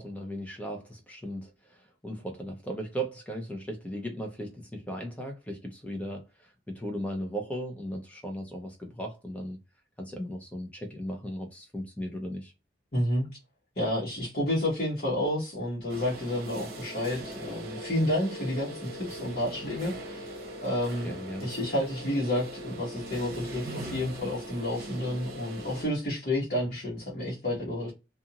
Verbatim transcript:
und dann wenig Schlaf, das ist bestimmt unvorteilhaft. Aber ich glaube, das ist gar nicht so 'ne schlechte Idee. Gib mal vielleicht jetzt nicht nur einen Tag, vielleicht gibst du jeder Methode mal 'ne Woche, um dann zu schauen, hat's auch was gebracht und dann kannst du ja immer noch so 'n Check-in machen, ob's funktioniert oder nicht. Mhm. Ja, ich ich probiere es auf jeden Fall aus und, äh, sage dir dann auch Bescheid. Ähm, vielen Dank für die ganzen Tipps und Ratschläge. Ähm, Gerne, gerne. ich ich halte dich, wie gesagt, was das Thema betrifft, auf jeden Fall auf dem Laufenden und auch für das Gespräch Dankeschön. Es hat mir echt weitergeholfen.